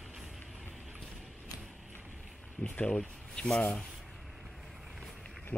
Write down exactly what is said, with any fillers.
Mister última